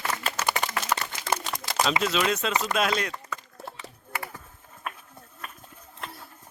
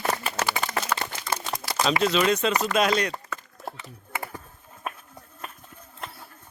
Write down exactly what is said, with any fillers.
आमचे जोडे सर सुद्धा आलेत.